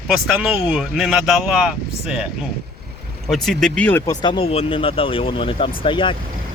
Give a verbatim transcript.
постанову не надала, все. Ну, оці дебіли постанову не надали, вон вони там стоять.